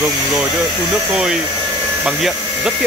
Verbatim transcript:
Dùng nồi đun nước sôi bằng điện rất tiện.